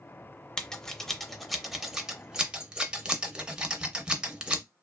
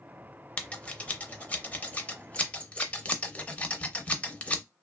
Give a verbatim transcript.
(no speech)